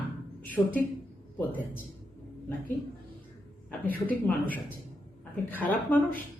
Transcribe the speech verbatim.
সঠিক পথে আছেন, নাকি আপনি সঠিক মানুষ আছেন। আপনি খারাপ মানুষ